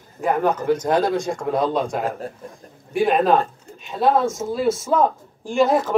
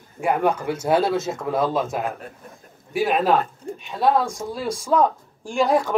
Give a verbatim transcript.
كاع ما قبلتها انا باش يقبلها الله تعالى، بمعنى حنا نصليو الصلاه اللي غيقبل